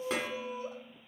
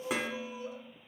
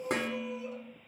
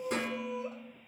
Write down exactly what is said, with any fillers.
(no speech)